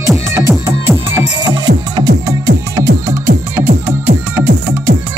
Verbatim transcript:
(no speech)